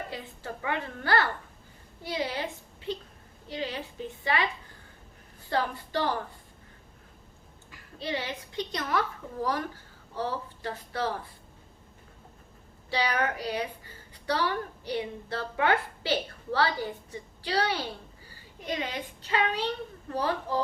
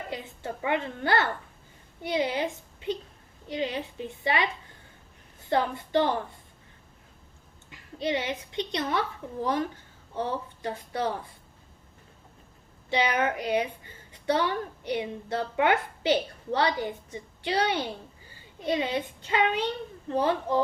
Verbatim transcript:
is the bird mouth. It is pic it is beside some stones. It is picking up one of the stones. There is stone in the bird's beak. What is it doing? It is carrying one of